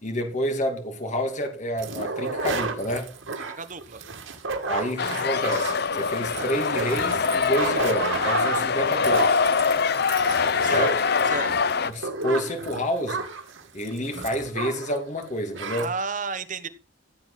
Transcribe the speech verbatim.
E depois a, o full house é, é a, a trinca dupla, né? Trinca dupla. Aí o que acontece? Você fez três de reis e dois de dama. Então são cinquenta pontos. Certo? O seu full house, ele faz vezes alguma coisa, entendeu? Ah, entendi.